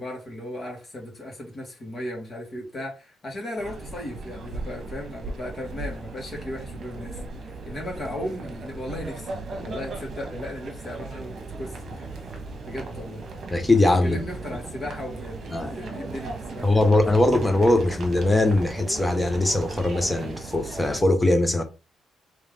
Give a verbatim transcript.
بعرف اللي هو اعرف اثبت اثبت نفسي في الميه ومش عارف ايه وبتاع، عشان انا لو رحت صيف يعني ما بقى فاهم، ما بقى تمام، ما بقاش شكلي وحش قدام الناس. انما كعوم انا والله نفسي، والله تصدق لا انا نفسي اروح كوست بجد والله. اكيد يا عم. كلمني اكتر على السباحه و آه. يعني الدنيا في السباحه. هو مر- انا برضك انا برضك مش من زمان حته السباحه دي، يعني لسه مؤخرا مثلا في في في اولى كليه مثلا